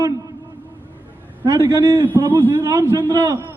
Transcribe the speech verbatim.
त्या ठिकाणी प्रभू श्री रामचंद्र